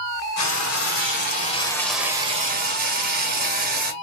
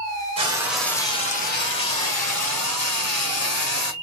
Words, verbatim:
(no speech)